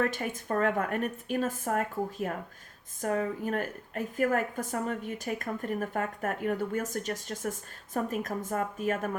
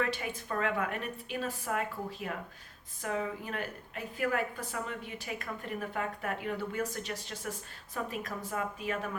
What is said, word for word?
rotates forever, and it's in a cycle here. So, you know, I feel like for some of you, take comfort in the fact that, you know, the wheel suggests just as something comes up, the other